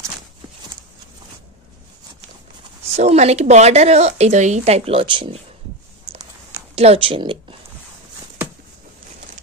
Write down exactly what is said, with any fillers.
So మనకి border ఇదో ఈ టైప్లో వచ్చింది, ఇట్లా వచ్చింది.